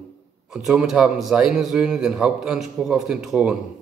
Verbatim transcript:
Und somit haben seine Söhne den Hauptanspruch auf den Thron.